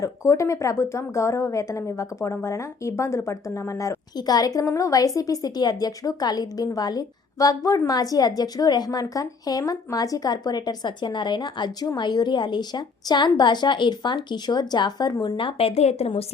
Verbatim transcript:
కూటమి ప్రభుత్వం గౌరవ వేతనం ఇవ్వకపోవడం వలన ఇబ్బందులు పడుతున్నామన్నారు. ఈ కార్యక్రమంలో వైసీపీ సిటీ అధ్యక్షుడు ఖలీద్ బిన్ వాలిద్, వక్ఫ్ బోర్డ్ మాజీ అధ్యక్షుడు రెహమాన్ ఖాన్, హేమంత్, మాజీ కార్పొరేటర్ సత్యనారాయణ, అజ్జు, మయూరి, అలీషా, చాంద్ బాషా, ఇర్ఫాన్, కిషోర్, జాఫర్, మున్నా, పెద్ద ఎత్తున ముస్లిం